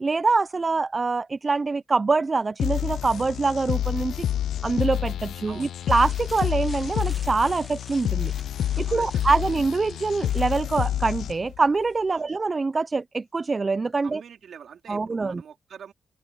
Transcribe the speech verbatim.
లేదా అసల ఆహ్, ఇట్లాంటివి కబోర్డ్స్ లాగా చిన్న చిన్న కబోర్డ్స్ లాగా రూపొందించి అందులో పెట్టొచ్చు. ఈ అవును. ప్లాస్టిక్ వల్ల ఏంటంటే మనకి చాలా ఎఫెక్ట్ ఉంటుంది. ఇప్పుడు యాస్ ఎన్ ఇండివిడ్యువల్ లెవెల్ క కంటే కమ్యూనిటీ లెవెల్‌లో మనం ఇంకా చె ఎక్కువ చేయగలం. ఎందుకంటే కమ్యూనిటీ లెవెల్. అంటే ఇప్పుడు అవునవును. మనం ఒక్కరం